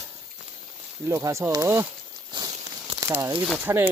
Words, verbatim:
일로 가서 자 여기도 산에